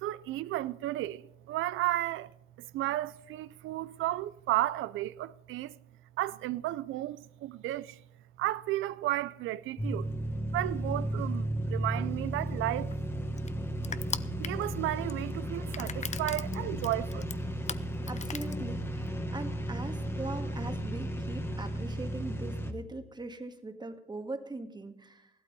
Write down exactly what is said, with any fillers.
So even today, when I smell street food from far away or taste a simple home cooked dish, I feel a quiet gratitude when both um, remind me that life gave us many ways to feel satisfied and joyful. Absolutely. And as long as we keep appreciating these little treasures without overthinking,